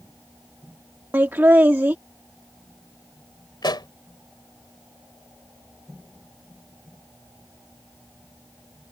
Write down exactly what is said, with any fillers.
Hai Chloe.